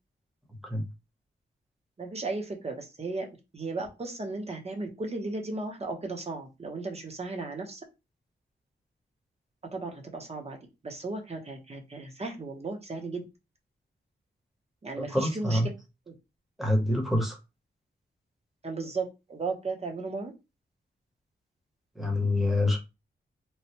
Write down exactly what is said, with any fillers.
أوكي. ما فيش أي فكرة، بس هي هي بقى القصة إن أنت هتعمل كل الليلة دي مرة واحدة، أو كده صعب لو أنت مش مسهل على نفسك. اه طبعا هتبقى صعبة عليك، بس هو ك... ك... ك... ك- سهل، والله سهل جدا، يعني طب ما فيش فيه خلاص، ه- مشكلة. هديله فرصة. يعني بالظبط جواب كده تعمله مرة. يعني